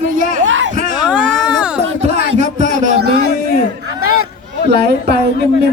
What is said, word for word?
ไม่แย่ท่าครับท่าพลาดครับท่าแบบนี้ไหลไปนิ่มๆ